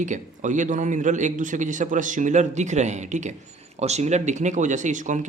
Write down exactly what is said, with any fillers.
ठीक है। और ये दोनों मिनरल एक दूसरे के जैसा पूरा सिमिलर दिख रहे हैं, ठीक है। और सिमिलर दिखने की वजह से इसको हम